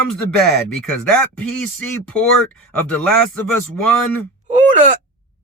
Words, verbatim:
comes to bad, because that P C port of The Last of Us one, who the